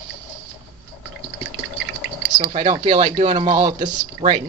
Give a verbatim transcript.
So if I don't feel like doing them all at this right